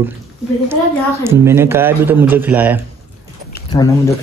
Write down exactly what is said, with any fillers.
मैंने कहा भी तो मुझे खिलाया, वरना मुझे